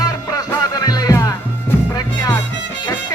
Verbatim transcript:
ಪ್ರಸಾದ ನಿಲಯ ಪ್ರಜ್ಞಾತ್ ಶಕ್ತಿ